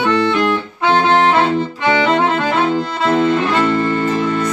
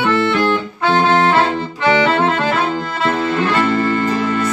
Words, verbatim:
(no speech)